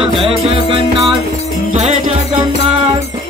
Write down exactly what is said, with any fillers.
Jai Jagannath Jai Jagannath.